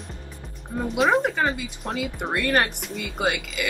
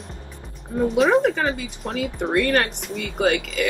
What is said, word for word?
I'm literally gonna be twenty-three next week. Like,